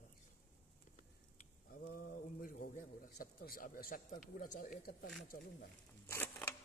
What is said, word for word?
अब उम्र हो गया पूरा सत्तर अब सत्तर पूरा चल इकहत्तर में चलूंगा।